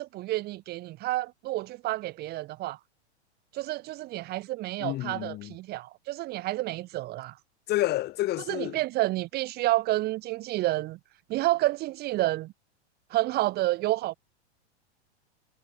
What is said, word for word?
不愿意给你，他如果去发给别人的话，就是就是你还是没有他的皮条，嗯、就是你还是没辙啦。这个这个是就是你变成你必须要跟经纪人，你要跟经纪人很好的友好